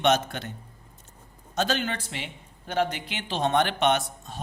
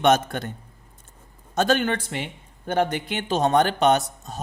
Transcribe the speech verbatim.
बात करें other units में अगर आप देखें तो हमारे पास